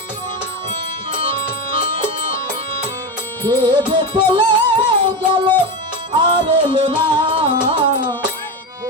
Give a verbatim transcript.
কে যে চলে গেল আর এলো না।